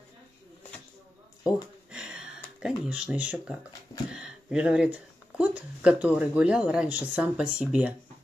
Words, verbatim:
О, конечно, еще как. Говорит, кот, который гулял раньше сам по себе.